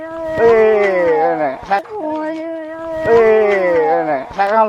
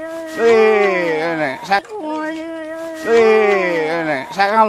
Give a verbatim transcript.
Wih, ini saya. Wih, ini saya